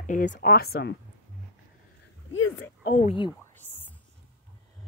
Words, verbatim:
is awesome. Use it. Oh, you